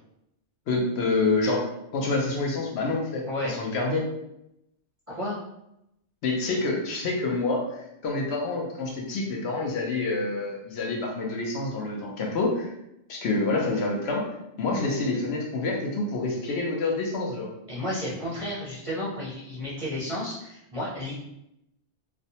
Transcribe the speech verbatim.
Peu peu genre, quand tu vois la station essence, bah non, en fait, elles Ouais. sont hyper vieilles. Quoi? Mais tu sais que tu sais que moi, quand mes parents quand j'étais petit, que mes parents ils allaient, heu, ils allaient, bah, remettre de l'essence dans le dans le capot, puisque voilà, fallait faire le plein. Moi, je laissais les fenêtres ouvertes et tout pour respirer l'odeur d'essence, genre. Et moi, c'est le contraire, justement, quand ils ils mettaient l'essence, moi, li